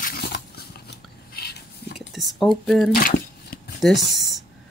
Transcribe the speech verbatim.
Get this open. This